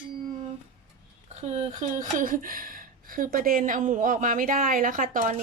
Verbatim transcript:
อืมคือคือคือคือประเด็นเอาหมูออกมาไม่ได้แล้วค่ะตอนนี้